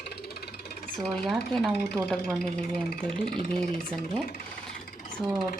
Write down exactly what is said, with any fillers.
So ಯಾಕೆ ನಾವು ತೋಟಕ್ಕೆ ಬಂದಿದ್ದೀವಿ ಅಂಥೇಳಿ ಇದೇ ರೀಸನ್ಗೆ. ಸೊ